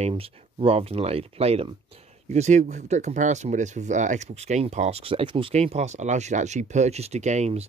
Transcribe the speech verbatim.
games rather than allow you to play them. You can see a direct comparison with this with uh, Xbox Game Pass, because Xbox Game Pass allows you to actually purchase the games